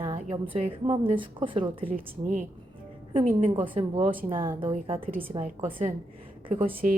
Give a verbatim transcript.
염소의 흠없는 수컷으로 드릴지니 흠 있는 것은 무엇이나 너희가 드리지 말 것은 그것이